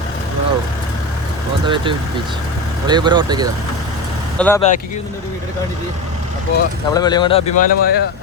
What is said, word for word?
Beach ഓട്ടേക്ക് അതാ ബാക്കിൽ ഒരു വീട്ടിൽ കാണിച്ച്. അപ്പോൾ നമ്മളെ വെളിയങ്ങാട് അഭിമാനമായ